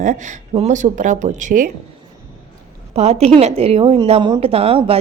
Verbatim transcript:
ரொம்ப சூப்பராக போச்சு. பார்த்தீங்கன்னா தெரியும் இந்த அமௌண்ட்டு தான்